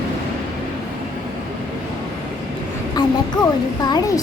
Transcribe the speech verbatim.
അനക്ക് ഒരുപാട്